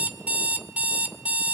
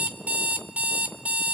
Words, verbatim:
(no speech)